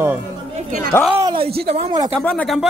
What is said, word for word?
¡Oh, la visita! ¡Vamos, la campana, campana!